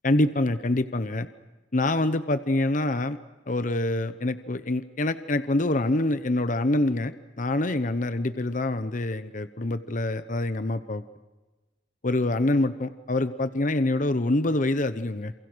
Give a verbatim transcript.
கண்டிப்பாங்க, கண்டிப்பாங்க. நான் வந்து பார்த்தீங்கன்னா, ஒரு எனக்கு எங் எனக்கு எனக்கு வந்து ஒரு அண்ணன் என்னோட அண்ணனுங்க. நானு, எங்க அண்ணன் ரெண்டு பேரு தான் வந்து எங்க குடும்பத்தில அதாவது எங்க அம்மா, அப்பாவுக்கு. ஒரு அண்ணன் மட்டும். அவருக்கு பார்த்தீங்கன்னா, என்னைய விட ஒரு ஒன்பது வயது அதிகங்க.